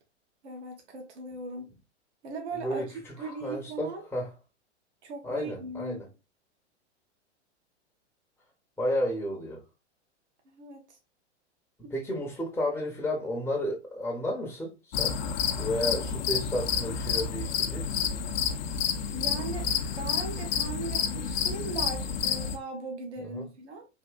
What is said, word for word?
Evet, katılıyorum. Hele böyle Böyle açık küçük gri fayanslar. falan Heh, çok aynen iyi. aynen. Bayağı iyi oluyor. Evet. Peki musluk tamiri falan onları anlar mısın sen? Veya su tesisatında bir şeyler değiştirecek misin? Yani daha önce tamir etmişliğim var, e, lavabo Hı giderini hı. falan.